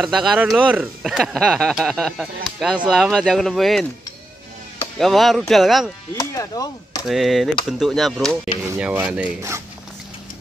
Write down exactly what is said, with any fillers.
Harta karun lur. Kang selamat yang nemuin. Ya mah rudal Kang? Iya dong. Eh, ini bentuknya bro. Ini nyawa nih.